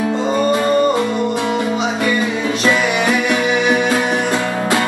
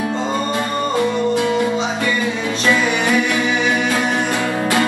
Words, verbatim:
(no speech)